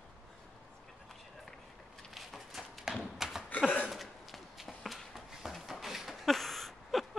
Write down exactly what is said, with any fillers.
(no speech)